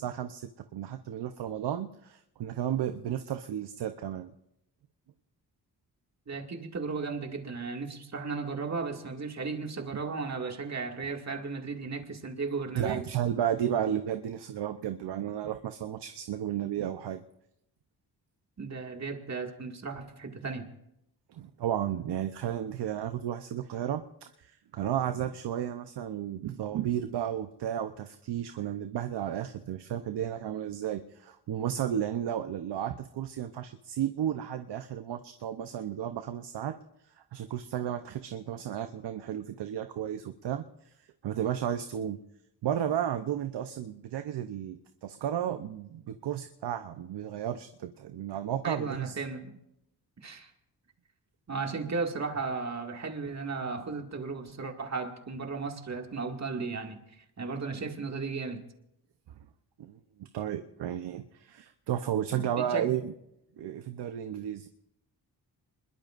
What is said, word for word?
الساعه خمسة ستة، كنا حتى بنروح في رمضان كنا كمان ب- بنفطر في الاستاد كمان. ده اكيد دي تجربه جامده جدا. انا نفسي بصراحه ان انا اجربها، بس ما اكذبش عليك نفسي اجربها وانا بشجع الريال في قلب مدريد هناك في سانتياغو لا برنابيو. تخيل بقى، دي بقى اللي بجد نفسي اجربها بجد بقى، ان انا اروح مثلا ماتش في سيناجو بالنبي او حاجه. ده ديت هتكون بصراحه في حته تانية. طبعا يعني تخيل انت كده، يعني انا كنت بروح استاد القاهره، كان اه عذاب شويه مثلا وطوابير بقى وبتاع وتفتيش، كنا بنتبهدل على الاخر، انت مش فاهم كانت الدنيا هناك عامله ازاي. ومثلا يعني لو لو قعدت في كرسي ما ينفعش تسيبه لحد اخر الماتش، تقعد مثلا بتاع اربع خمس ساعات عشان الكرسي بتاعك ده ما يتاخدش، انت مثلا قاعد في مكان حلو فيه تشجيع كويس وبتاع، فما تبقاش عايز تقوم. بره بقى عندهم انت اصلا بتحجز التذكره بالكرسي بتاعها، ما بيتغيرش، انت بت... من على الموقع ايوه انا بتحجز. فاهم. آه، عشان كده بصراحة بحب إن أنا أخد التجربة بصراحة تكون بره مصر، هتكون أفضل لي يعني. يعني برضه أنا شايف النقطة دي جامد. طيب يعني تحفه. وبتشجع بقى بتشجع ايه في الدوري الانجليزي؟